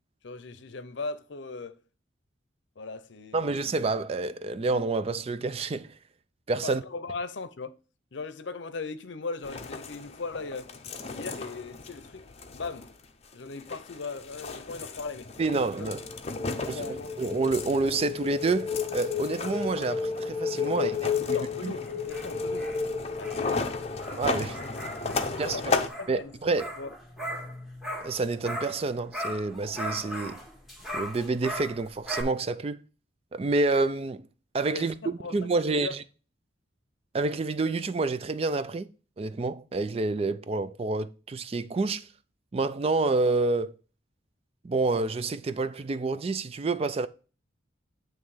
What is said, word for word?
Genre, j'ai- j'ai- j'aime pas trop. euh, Voilà, c'est. Non, mais je sais, bah, euh, Léandre, on va pas se le cacher. Enfin, c'est Personne. pas embarrassant, tu vois. Genre, je sais pas comment t'as vécu, mais moi, là, genre, je l'ai fait une fois, là, il y a- hier, et tu sais, le truc, bam, j'en ai eu partout. Bah, ouais, j'ai pas envie d'en reparler, mais. Mais non, non. On, on le, on le sait tous les deux. Euh, honnêtement, moi, j'ai appris très facilement avec des coups de Entre nous, on fait entre nous. Ah, mais bien sûr. Mais après, Tu vois. ça n'étonne personne, hein. C'est bah, c'est, c'est le bébé défect, donc forcément que ça pue. Mais euh, avec les vidéos Pour YouTube, ça, moi, c'est j'ai, déjà. j'ai- avec les vidéos YouTube, moi, j'ai très bien appris, honnêtement, avec les, les- pour, pour euh, tout ce qui est couche. Maintenant, euh, bon, euh, je sais que t'es pas le plus dégourdi. Si tu veux, passe à la